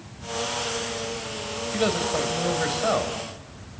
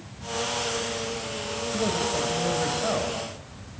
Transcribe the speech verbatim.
She doesn't fucking move herself.